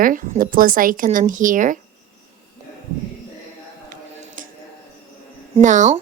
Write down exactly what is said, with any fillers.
the plus icon in here. Now